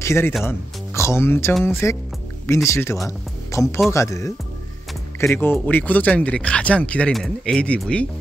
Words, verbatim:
기다리던 검정색 윈드실드와 범퍼 가드, 그리고 우리 구독자님들이 가장 기다리는 에이디브이